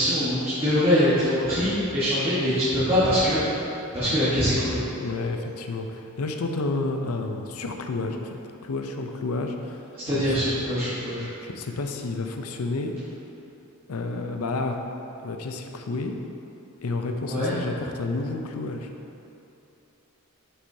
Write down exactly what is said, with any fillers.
qui devrait être pris, échangé, mais tu peux pas parce que, parce que la pièce est coulée. Ouais, effectivement. Là, je tente un, un surclouage, en fait. Un clouage sur le clouage. C'est-à-dire surclouage sur clouage. Je ne sais pas s'il va fonctionner. Euh, bah là, ma pièce est clouée. Et en réponse ouais. à ça, j'apporte un nouveau clouage.